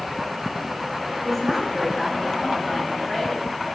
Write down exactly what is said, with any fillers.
It's not very valuable, I'm afraid.